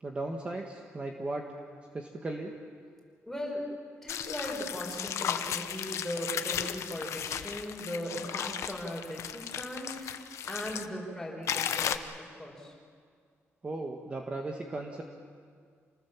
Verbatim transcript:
The downsides, like what specifically? Well, things like the constant connectivity, the potential for addiction, the impact on our attention span, and the privacy concerns, of course. Oh, the privacy concerns.